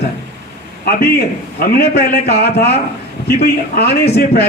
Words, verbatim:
अभी हमने पहले कहा था कि भाई आने से पहले